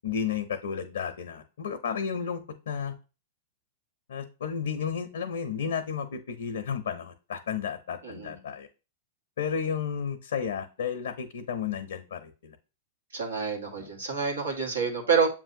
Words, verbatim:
Hindi na yung katulad dati na kumbaga parang yung lungkot na at parang hindi yung alam mo yun, hindi natin mapipigilan ang panahon, tatanda at tatanda Mm. tayo. Pero yung saya dahil nakikita mo nandiyan pa rin sila. Sang-ayon ako diyan, sang-ayon ako diyan sa'yo 'no, pero